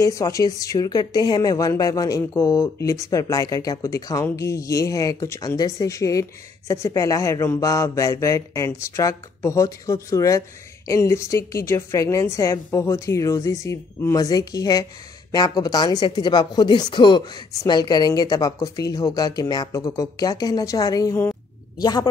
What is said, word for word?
ये स्वॉचेस शुरू करते हैं। मैं वन बाय वन इनको लिप्स पर अप्लाई करके आपको दिखाऊंगी। ये है कुछ अंदर से शेड। सबसे पहला है रुम्बा वेलवेट एंड स्ट्रक, बहुत ही खूबसूरत। इन लिपस्टिक की जो फ्रेगनेंस है बहुत ही रोजी सी मज़े की है। मैं आपको बता नहीं सकती, जब आप खुद इसको स्मेल करेंगे तब आपको फील होगा कि मैं आप लोगों को क्या कहना चाह रही हूँ। यहाँ पर